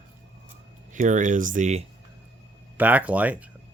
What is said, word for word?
Here is the backlight